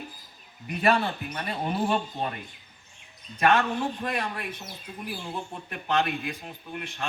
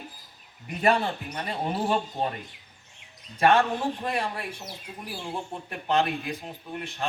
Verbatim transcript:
বিজানাতি মানে অনুভব করে, যার অনুগ্রহে আমরা এই সমস্তগুলি অনুভব করতে পারি, যে সমস্তগুলি